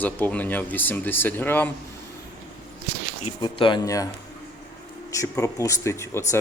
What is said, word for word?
Заповнення вісімдесят грам. І питання, чи пропустить оця